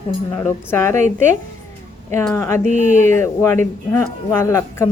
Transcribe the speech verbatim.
అనుకుంటున్నాడు. ఒకసారి అయితే అది వాడి వాళ్ళ అక్క